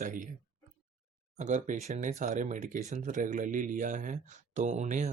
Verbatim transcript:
सकता ही है। अगर पेशेंट ने सारे मेडिकेशंस रेगुलरली लिया है तो उन्हें